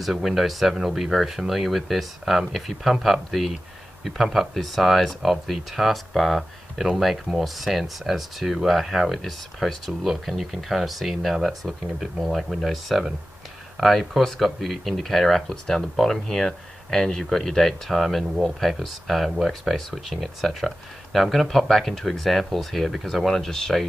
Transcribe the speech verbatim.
of Windows seven will be very familiar with this. Um, if you pump up the you pump up the size of the taskbar, it'll make more sense as to uh, how it is supposed to look, and you can kind of see now that's looking a bit more like Windows seven. Uh, you've of course got the indicator applets down the bottom here, and you've got your date, time, and wallpapers, uh, workspace switching, et cetera. Now I'm going to pop back into examples here because I want to just show you